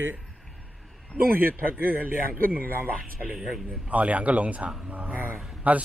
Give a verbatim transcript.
弄些他个两个农场挖出来的。哦，两个农场啊。嗯。那